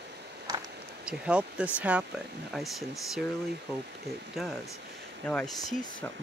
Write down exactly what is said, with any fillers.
To help this happen, I sincerely hope it does. Now I see something